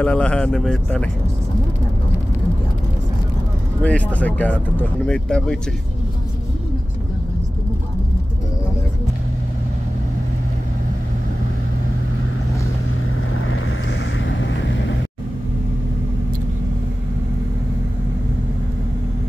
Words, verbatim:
Täällä lähden nimittäin. Mistä se käytät? Nimittäin vitsi.